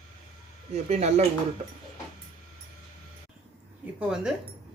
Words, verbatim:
இது எப்படி நல்லா ஊறட்டும். இப்போ வந்து